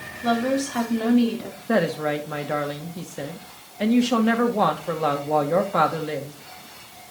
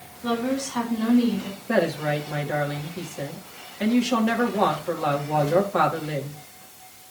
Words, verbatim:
Lovers have no need. That is right, my darling, he said, and you shall never want for love while your father lives.